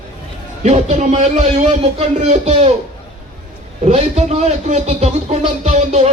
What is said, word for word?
ಇವತ್ತು ನಮ್ಮ ಎಲ್ಲ ಯುವ ಮುಖಂಡರು ಇವತ್ತು ರೈತ ನಾಯಕರು ಇವತ್ತು ತೆಗೆದುಕೊಂಡಂತ ಒಂದು